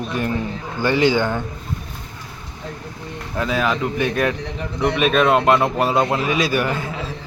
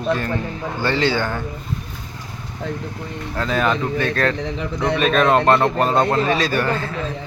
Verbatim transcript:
Game લઈ લીધા હે અને આ ડુપ્લિકેટ ડુપ્લિકેટ અંબાનો પોંદડો પણ લઈ લીધો હે.